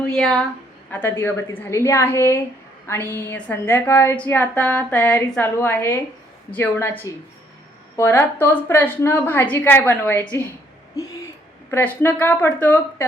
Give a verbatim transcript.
या आता दिवाबत्ती झालेली आहे आणि संध्याकाळची आता तयारी चालू आहे जेवणाची. परत तोच प्रश्न, भाजी काय बनवायची. प्रश्न का पडतो